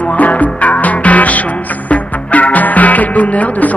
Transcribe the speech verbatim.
De chance, et quel bonheur de